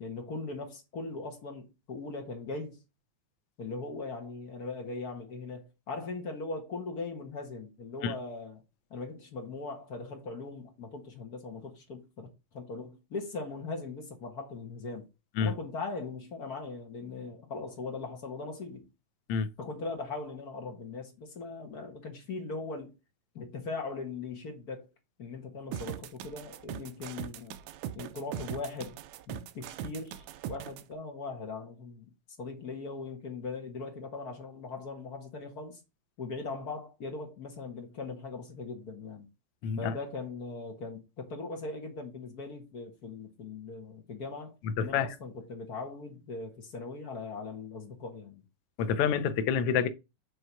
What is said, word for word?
لان كل نفس كله اصلا في اولى كان جاي اللي هو يعني انا بقى جاي اعمل ايه هنا، عارف انت اللي هو كله جاي منهزم، اللي هو مم. انا ما جبتش مجموع فدخلت علوم، ما طلبتش هندسه وما طلبتش طب فدخلت علوم، لسه منهزم، لسه في مرحله الانهزام. انا مم. كنت عادي مش فارقه معايا لان خلاص هو ده اللي حصل وده نصيبي. مم. فكنت بقى بحاول ان انا اقرب من الناس، بس ما ما ما كانش فيه اللي هو التفاعل اللي يشدك ان انت تعمل صداقات وكده. يمكن انطلاق واحد بكتير، واحد اه واحد عن صديق ليا، ويمكن ب- دلوقتي بقى طبعا عشان محافظه من محافظه تانيه خالص وبعيد عن بعض، يا دوبك مثلا بنتكلم حاجه بسيطه جدا يعني. مم. فده كان كان كانت تجربه سيئه جدا بالنسبه لي في في ال- في ال- في الجامعه، ان انا متفاهم اصلا كنت متعود في الثانويه على على الاصدقاء يعني. متفاهم انت بتتكلم فيه ده